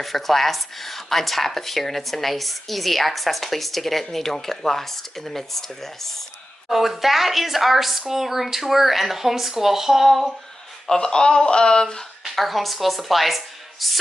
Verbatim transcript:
for class on top of here, and it's a nice easy access place to get it, and they don't get lost in the midst of this. So that is our schoolroom tour and the homeschool haul of all of our homeschool supplies.